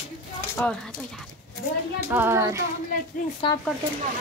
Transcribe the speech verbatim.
और और साफ करते हैं।